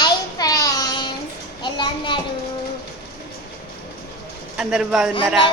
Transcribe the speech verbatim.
Hi friends, ఎలా ఉన్నారు? అందరూ బాగున్నారా?